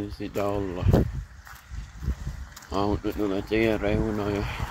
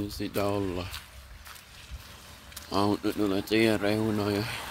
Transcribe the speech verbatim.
Sitä olla. Mä oon nyt noilla teereillä ja